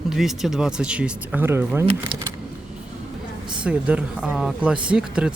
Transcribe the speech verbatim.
двісті двадцять шість гривень. Сидр класік тридцять